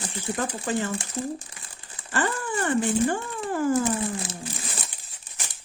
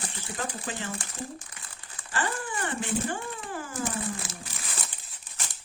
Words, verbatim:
Je ne sais pas pourquoi il y a un trou. Ah, mais non!